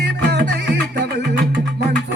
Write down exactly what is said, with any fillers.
படைத்தவள் மண்